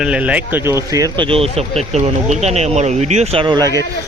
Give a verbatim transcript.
એટલે લાઈક કરજો, શેર કરજો, સબસ્ક્રાઈબ કરવાનું ભૂલતા નહીં. અમારો વિડીયો સારો લાગે